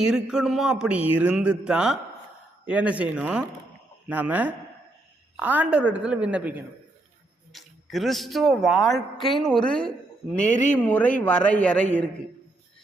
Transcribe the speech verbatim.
இருக்கணுமோ அப்படி இருந்து தான் என்ன செய்யணும், நாம் ஆண்டவர் இடத்துல விண்ணப்பிக்கணும். கிறிஸ்துவ வாழ்க்கைன்னு ஒரு நெறிமுறை வரையறை இருக்குது.